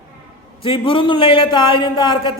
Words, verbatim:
സിബുറുന്നുള്ളതിലെ താഴിനെന്താ ഹർക്കത്ത്?